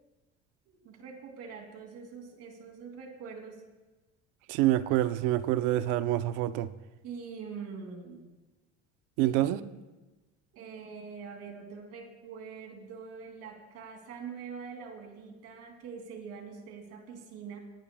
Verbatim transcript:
recuperar todos esos, esos recuerdos. Sí me acuerdo, sí me acuerdo de esa hermosa foto. Y, mm, ¿Y entonces? Eh, a ver, otro recuerdo, en la casa nueva de la abuelita, que se iban ustedes a piscina.